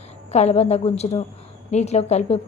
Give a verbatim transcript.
కలబంద గుంజును నీటిలో కలిపి